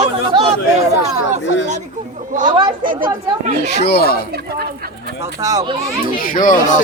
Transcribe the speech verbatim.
Eu acho que é Еще. Еще.